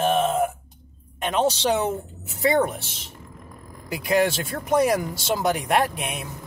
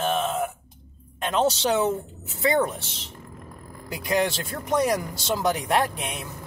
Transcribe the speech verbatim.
uh, and also fearless. Because if you're playing somebody that game,